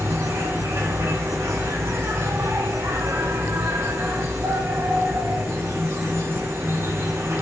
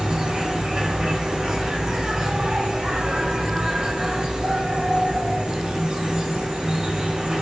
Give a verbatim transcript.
(no speech)